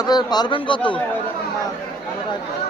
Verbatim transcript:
পারবেন কত?